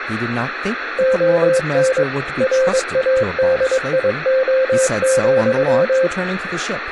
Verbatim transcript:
He did not think that the Lords Master were to be trusted to abolish slavery. He said so on the launch, returning to the ship.